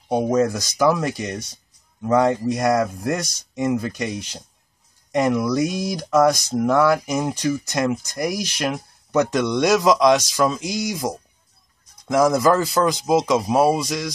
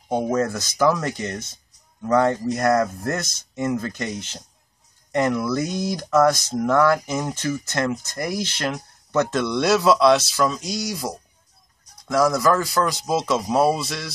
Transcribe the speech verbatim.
or where the stomach is, right, we have this invocation. And lead us not into temptation, but deliver us from evil. Now, in the very first book of Moses,